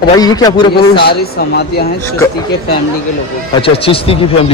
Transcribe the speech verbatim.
भाई ये क्या पूरे सारी समाधियां हैं चिश्ती के फैमिली के लोगों। अच्छा, चिश्ती की फैमिली।